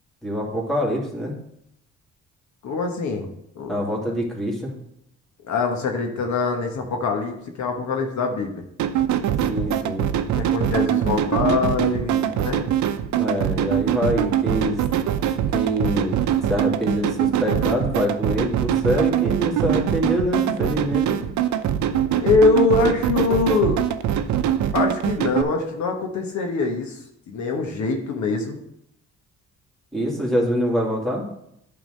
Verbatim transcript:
De um apocalipse, né? Como assim? A volta de Cristo. Ah, você acredita na- nesse apocalipse, que é o apocalipse da Bíblia. Sim, sim. É quando Jesus voltar, ele, né? É, e aí vai, quem, quem se arrepender dos seus pecados vai com ele do céu, e quem não se arrependeu, né? Infelizmente. Eu acho. Acho que não, acho que não aconteceria isso. De nenhum jeito mesmo. Isso, Jesus não vai voltar?